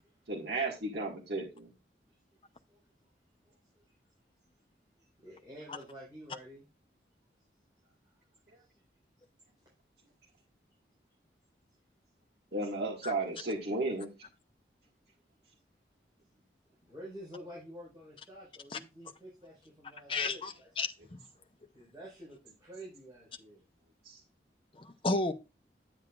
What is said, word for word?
to nasty competition. Yeah, Ant looked like he ready. On the upside of six wins. Bridges looked like he worked on his shot, though. He, he fixed that shit from last year. That shit looked crazy last year. Oh.